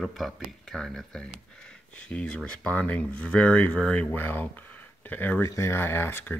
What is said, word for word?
a puppy kind of thing. She's responding very, very well to everything I ask her